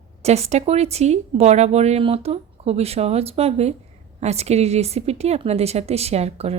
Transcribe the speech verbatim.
চেষ্টা করেছি বরাবরের মতো খুবই সহজভাবে আজকের এই রেসিপিটি আপনাদের সাথে শেয়ার করার।